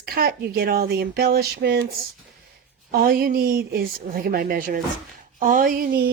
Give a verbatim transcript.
cut. You get all the embellishments. All you need is, look at my measurements. All you need